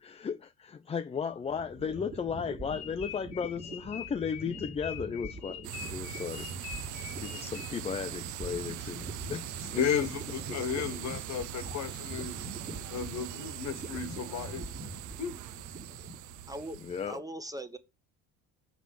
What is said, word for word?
Like, why? Why they look alike? Why they look like brothers? How can they be together? It was funny. It was funny. Some people had to explain it to me. Here's, uh, here's that, uh, that question is uh, the mysteries of life. I will. Yeah. I will say that